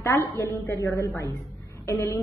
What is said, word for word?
y el interior del país. En el